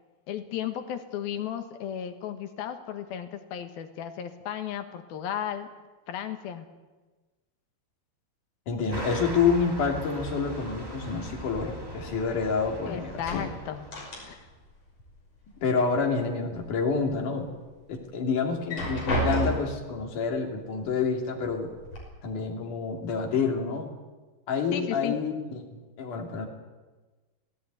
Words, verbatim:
el tiempo que estuvimos eh, conquistados por diferentes países, ya sea España, Portugal, Francia. Entiendo. Eso tuvo un impacto no solo económico, sino psicológico, que ha sido heredado por generaciones. Exacto. Pero ahora viene mi otra pregunta, ¿no? Eh, eh, Digamos que me me encanta pues conocer el, el punto de vista, pero también como debatirlo, ¿no? Sí, Hay, sí, sí. hay, eh, bueno, para